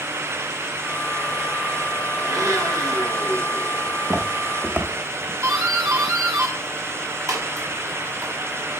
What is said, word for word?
(no speech)